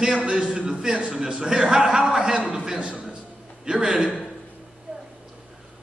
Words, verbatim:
tenth is to defensiveness. So here, how, how do I handle defensiveness? Get ready.